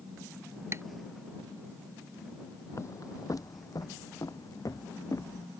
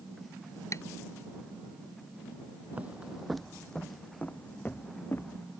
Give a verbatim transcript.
(no speech)